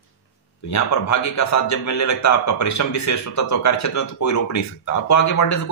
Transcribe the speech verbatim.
तो यहाँ पर भाग्य का साथ जब मिलने लगता है, आपका परिश्रम भी श्रेष्ठ होता, तो कार्य क्षेत्र में तो कोई रोक नहीं सकता, आपको आगे बढ़ने से